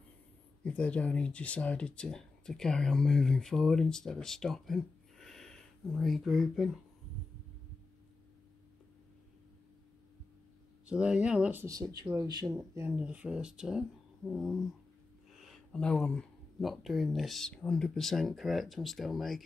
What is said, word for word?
if they'd only decided to, to carry on moving forward instead of stopping and regrouping. So there you go, that's the situation at the end of the first term. Um, I know I'm not doing this one hundred percent correct, I'm still making